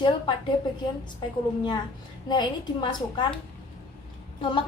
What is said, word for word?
kecil pada bagian spekulumnya. Nah, ini dimasukkan